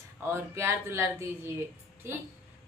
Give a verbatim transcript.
और प्यार दुलार दीजिए, ठीक।